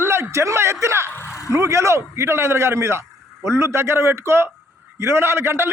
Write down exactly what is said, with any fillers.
జన్మ ఎత్తిన నువ్వు గెలవు ఈటల రాజేందర్ గారి మీద. ఒళ్ళు దగ్గర పెట్టుకో. ఇరవై నాలుగు గంటలు